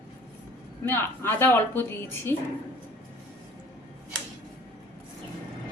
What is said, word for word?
আমি আদা অল্প দিয়েছি।